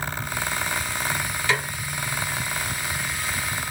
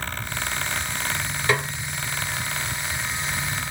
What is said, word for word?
(no speech)